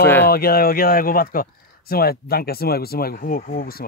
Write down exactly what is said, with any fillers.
O, gledaj go, gledaj go, Matko. Sнимaj, Danka, sнимaj го, sнимaj го, хубаво, хубаво го снимай.